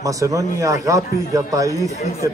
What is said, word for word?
Μας ενώνει η αγάπη για τα ήθη και